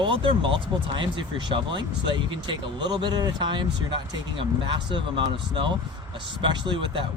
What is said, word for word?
Hold there multiple times if you're shoveling so that you can take a little bit at a time so you're not taking a massive amount of snow, especially with that